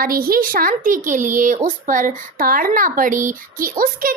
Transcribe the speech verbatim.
ही शांति के लिए उस पर ताड़ना पड़ी कि उसके